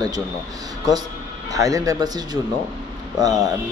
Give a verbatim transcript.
জন্য, because Thailand এম্বাসির জন্য